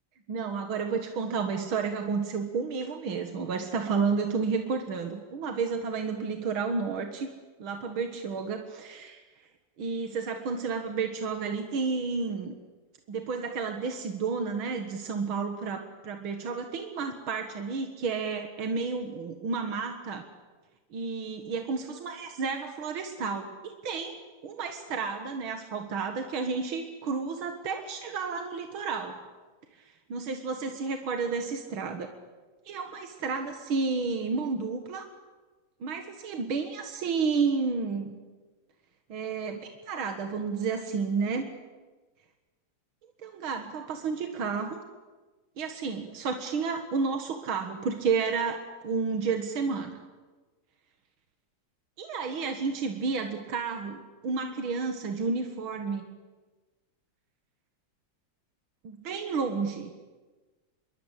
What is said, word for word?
Não, agora eu vou te contar uma história que aconteceu comigo mesmo. Agora você está falando, eu estou me recordando. Uma vez eu estava indo para o litoral norte, lá para Bertioga, e você sabe quando você vai para Bertioga ali tem depois daquela descidona, né, de São Paulo para para Bertioga, tem uma parte ali que é, é meio uma mata e, e é como se fosse uma reserva florestal. E tem uma estrada, né, asfaltada que a gente cruza até chegar lá no litoral. Não sei se você se recorda dessa estrada. E é uma estrada assim, mão dupla, mas assim, é bem assim, é, bem parada, vamos dizer assim, né? Então, Gabi, tava passando de carro e assim, só tinha o nosso carro, porque era um dia de semana. E aí a gente via do carro uma criança de uniforme bem longe.